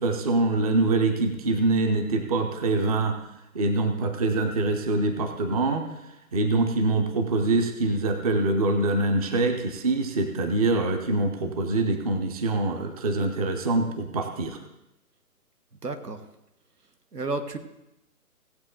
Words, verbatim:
toute façon, la nouvelle équipe qui venait n'était pas très vain et donc pas très intéressée au département. Et donc, ils m'ont proposé ce qu'ils appellent le Golden Handshake ici, c'est-à-dire qu'ils m'ont proposé des conditions très intéressantes pour partir. D'accord. Et alors, tu